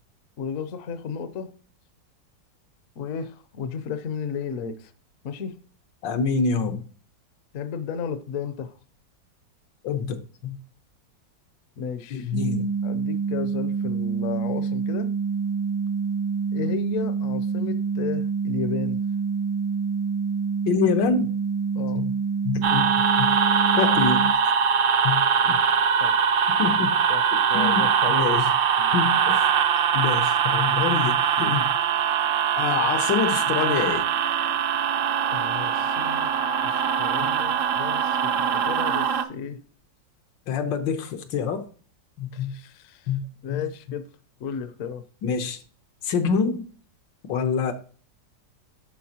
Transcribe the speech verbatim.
واللي جاوب صح هياخد نقطة. وايه، ونشوف في الاخر مين اللي ايه اللي هيكسب. ماشي. امين يابا. تحب ابدا انا ولا تبدا انت؟ ابدأ. ماشي. اديني. اديك كده سؤال في العواصم كده. ايه هي عاصمة آه، اليابان؟ اليابان. اه. طوكيو. صح. صح صح صح. ماشي. ماشي. قول لي. آه عاصمة استراليا ايه؟ عاصمة استراليا بس مش فاكرها، بس ايه. تحب اديك في اختيارات؟ ماشي كده، قول لي اختيارات. ماشي. سيدني ولا